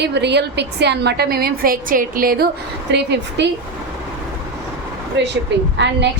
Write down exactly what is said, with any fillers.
ఇవి రియల్ పిక్సే అనమాట, మేమేం ఫేక్ చేయట్లేదు. Three fifty free shipping. And next